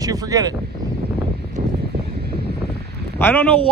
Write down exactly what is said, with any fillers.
You forget it. I don't know why.